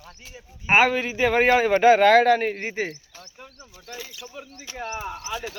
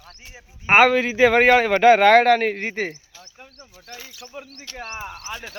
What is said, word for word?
આવી રીતે વરિયાળી વઢાય રાયડાની રીતે ખબર નથી કે આડે